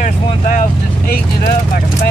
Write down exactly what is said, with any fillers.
There's one thousand, just eating it up like a